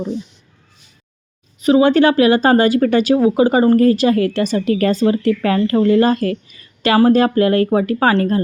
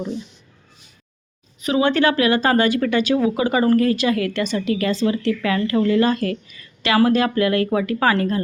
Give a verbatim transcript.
करूया. सुरुवातीला आपल्याला तांदळाच्या पिठाची उकड काढून घ्यायची आहे. त्यासाठी गॅसवरती पॅन ठेवलेला आहे. त्यामध्ये आपल्याला एक वाटी पाणी घालायचं.